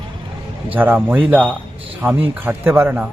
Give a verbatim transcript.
যারা মহিলা স্বামী খাটতে পারে না